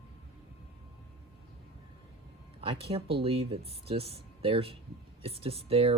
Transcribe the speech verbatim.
I can't believe it's just there. It's just there